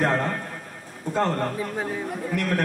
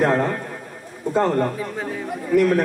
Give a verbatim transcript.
जाड़ा वो का होला निम्न